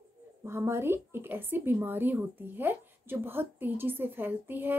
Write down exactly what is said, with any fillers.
महामारी एक ऐसी बीमारी होती है जो बहुत तेजी से फैलती है